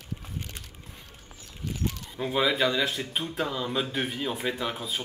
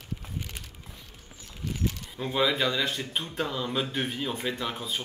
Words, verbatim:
Donc voilà, le Gardena c'est tout un mode de vie en fait, hein, quand,